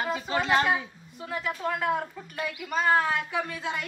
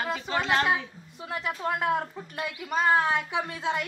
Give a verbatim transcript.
आमची कड लावली. सुनाच्या तोंडावर फुटलंय की माय कमी जरा